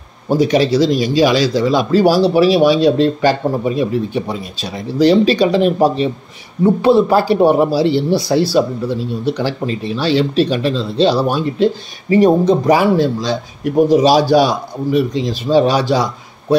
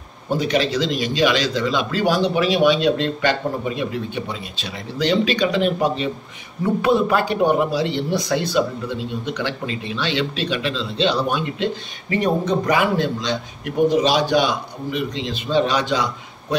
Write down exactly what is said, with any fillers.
வந்து கிடைக்கிது. நீங்கள் எங்கேயும் அலைய தேவையில்லை. அப்படி வாங்க போகிறீங்க, வாங்கி அப்படியே பேக் பண்ண போகிறீங்க, அப்படியே விற்க போகிறீங்க. சரி, இந்த எம்டி கண்டெய்னர் பாக்கெட் முப்பது பாக்கெட் வர்ற மாதிரி என்ன சைஸ் அப்படின்றத நீங்கள் வந்து கனெக்ட் பண்ணிட்டீங்கன்னா எம்டி கண்டெய்னர் இருக்குது. அதை வாங்கிட்டு நீங்கள் உங்கள் பிராண்ட் நேமில் இப்போ வந்து ராஜா ஒன்று இருக்கீங்கன்னு சொன்னால் ராஜா